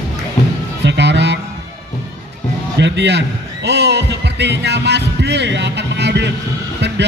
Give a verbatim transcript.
Sekarang gantian. Oh, sepertinya Mas B akan mengambil tendangan.